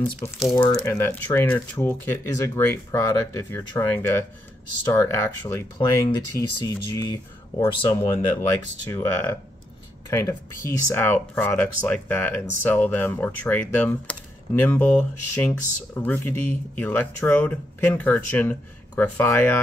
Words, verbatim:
before, and that trainer toolkit is a great product if you're trying to start actually playing the T C G, or someone that likes to uh, kind of piece out products like that and sell them or trade them. Nimble, Shinx, Rookidee, Electrode, Pincurchin, Grafaiai,